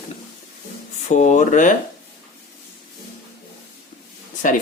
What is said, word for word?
four sorry